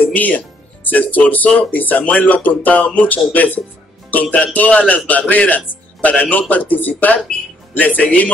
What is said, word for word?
temía, se esforzó y Samuel lo ha contado muchas veces. Contra todas las barreras para no participar, le seguimos